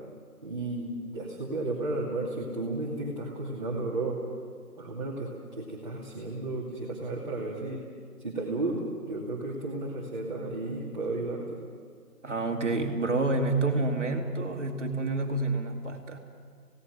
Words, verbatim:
Y ya se olvidaría para el almuerzo. Y tú me dijiste que estás cocinando, bro. Más o menos, ¿qué, qué, qué estás haciendo? Quisiera saber para ver si, si te ayudo. Yo creo que he visto unas recetas ahí y puedo ayudarte. Ah, ok, bro, en estos momentos estoy poniendo a cocinar unas pastas.